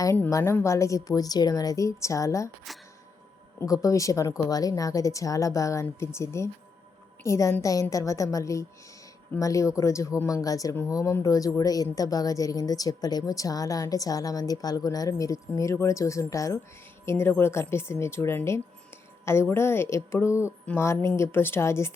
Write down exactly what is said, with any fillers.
And మనం వాళ్ళకి పూజ చేయడం అనేది చాలా గొప్ప విషయం అనుకోవాలి. నాకైతే చాలా బాగా అనిపించింది. ఇదంతా అయిన తర్వాత మళ్ళీ మళ్ళీ ఒకరోజు హోమం కాల్చడం. హోమం రోజు కూడా ఎంత బాగా జరిగిందో చెప్పలేము. చాలా అంటే చాలామంది పాల్గొన్నారు. మీరు మీరు కూడా చూసుంటారు. ఇందులో కూడా కనిపిస్తుంది, మీరు చూడండి. అది కూడా ఎప్పుడు మార్నింగ్ ఎప్పుడు స్టార్ట్ చేస్తే